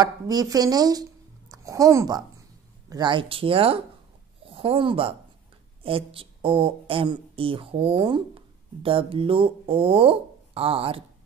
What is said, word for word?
What we finished? Homework. Right here, homework. H O M E, home. W O R